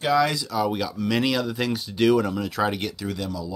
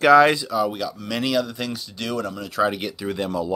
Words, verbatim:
guys. Uh, we got many other things to do, and I'm going to try to get through them a lot.